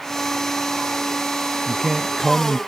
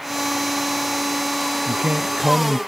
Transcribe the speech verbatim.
You can't come